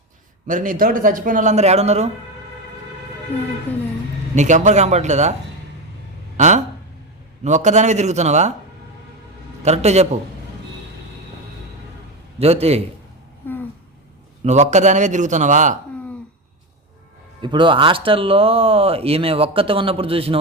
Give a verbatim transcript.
మరి నీతోటి చచ్చిపోయిన వాళ్ళందరూ ఏడున్నారు? నీకెవ్వరు కనపడట్లేదా? నువ్వు ఒక్కదానివే తిరుగుతున్నావా? కరెక్ట్గా చెప్పు జ్యోతి, నువ్వు ఒక్కదానివే తిరుగుతున్నావా? ఇప్పుడు హాస్టల్లో ఈమె ఒక్కతే ఉన్నప్పుడు చూసినావు,